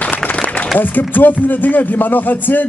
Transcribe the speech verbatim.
Es gibt so viele Dinge, die man noch erzählen kann.